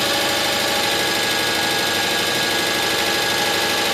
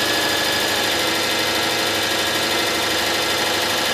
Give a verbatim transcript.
(no speech)